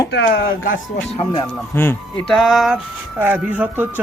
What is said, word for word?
একটা গাছ তোমার সামনে আনলাম, এটা বিশেষত হচ্ছে